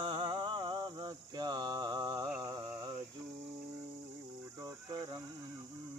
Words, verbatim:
क्या जूद करम।